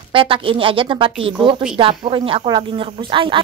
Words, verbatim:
petak ini aja tempat tidur, terus dapur ini aku lagi ngerebus air.